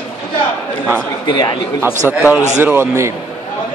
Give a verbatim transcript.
عبد الستار زيرو ونين